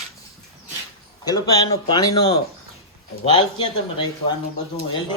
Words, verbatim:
એટલે એનો પાણીનો વાલ ક્યાં તમે રાખ્યો આનું બધું